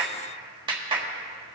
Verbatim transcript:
(no speech)